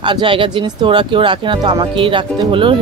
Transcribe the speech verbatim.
আর জায়গার জিনিস তো ওরা কেউ রাখে না, তো আমাকেই রাখতে হলো।